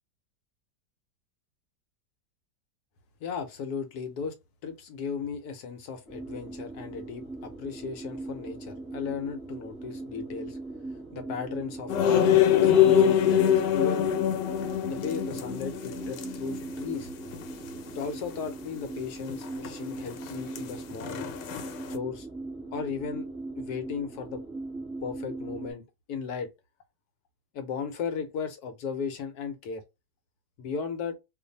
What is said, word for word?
Yeah, absolutely. Those trips gave me a sense of adventure and a deep appreciation for nature. I learned to notice details, the patterns of the way the sunlight filters through trees. It also taught me the patience fishing helps me in the small chores or even waiting for the perfect moment in light. A bonfire requires observation and care. Beyond that,